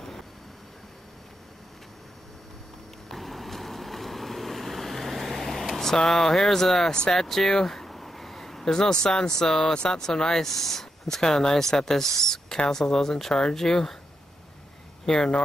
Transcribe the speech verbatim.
So here's a statue. There's no sun, so it's not so nice. It's kind of nice that this castle doesn't charge you here in North.